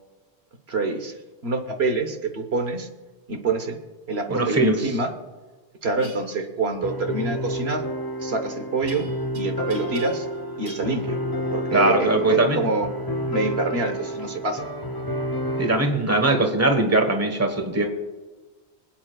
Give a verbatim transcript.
trays, unos papeles que tú pones y pones el, el apoyo encima. Claro, entonces cuando termina de cocinar, sacas el pollo y el papel lo tiras y está limpio. Porque claro, claro, porque es también como medio impermeable, entonces no se pasa. Y también, además de cocinar, limpiar también lleva su tiempo.